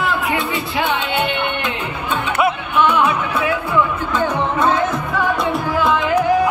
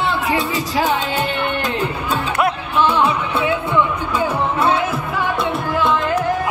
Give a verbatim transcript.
बिछाए।